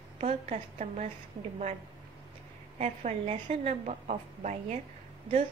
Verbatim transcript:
per customer's demand. Have a lesser number of buyers, those